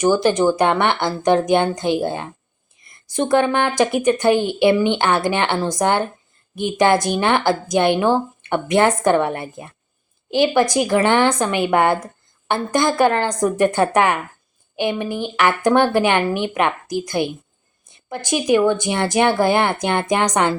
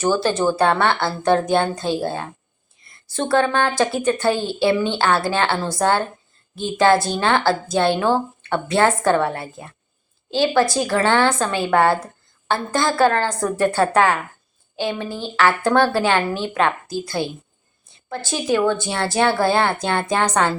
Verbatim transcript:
જોત જોતામાં અંતર્ધ્યાન થઈ ગયા. સુકર્મા ચકિત થઈ એમની આજ્ઞા અનુસાર ગીતાજીના અધ્યાયનો અભ્યાસ કરવા લાગ્યા. એ પછી ઘણા સમય બાદ અંતઃકરણ શુદ્ધ થતાં એમની આત્મજ્ઞાનની પ્રાપ્તિ થઈ. પછી તેઓ જ્યાં જ્યાં ગયા ત્યાં ત્યાં